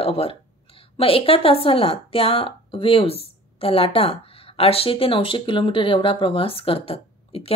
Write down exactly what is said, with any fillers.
Our. मग एका तासाला त्या वेव्ज, त्या लाटा आठशे ते नऊशे किलोमीटर एवढा प्रवास करतात. इतक्या